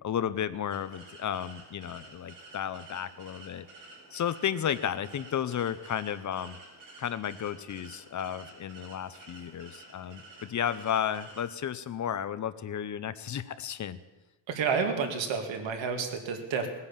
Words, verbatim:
a little bit more of a, um, you know, like dial it back a little bit. So things like that. I think those are kind of um, kind of my go-tos uh, in the last few years. Um, but do you have? Uh, let's hear some more. I would love to hear your next suggestion. Okay, I have a bunch of stuff in my house that does def